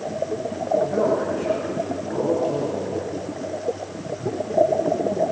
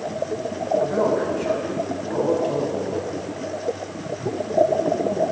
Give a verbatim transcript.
Velho chato.